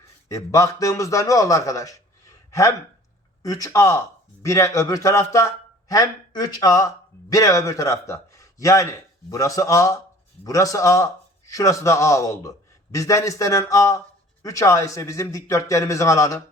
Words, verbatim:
E, baktığımızda ne oldu arkadaş? Hem üç a bire öbür tarafta hem üç a bire öbür tarafta. Yani burası a, burası a, şurası da a oldu. Bizden istenen a, üç a ise bizim dikdörtgenimizin alanı